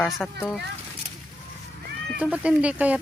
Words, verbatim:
Satu. Itu ba't hindi kaya